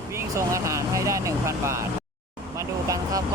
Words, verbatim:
วิ่งส่งอาหารให้ได้ หนึ่งพัน บาทมาดูกันครับ